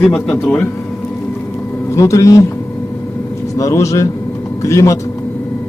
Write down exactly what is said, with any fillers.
Климат-контроль внутренний, снаружи климат.